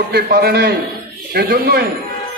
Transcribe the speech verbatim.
করতে পারে নাই। সেজন্যই